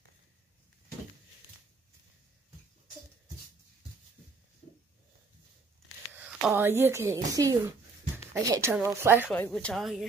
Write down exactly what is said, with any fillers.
Oh, you can't see you. I can't turn on a flashlight with y'all here.